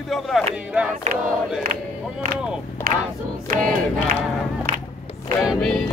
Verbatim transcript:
De otras girasoles, ¿cómo no? Azucena, semilla.